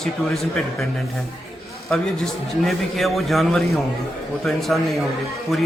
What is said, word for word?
Tourism पे dependent है। अब ये जिसने भी किया वो जानवर ही होंगे, वो तो इंसान नहीं होंगे। पूरी